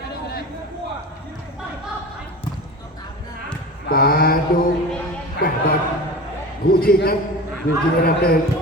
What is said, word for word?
มาดูแบ่งบอลผู้ชิงครับผู้ชิงระดับหนึ่ง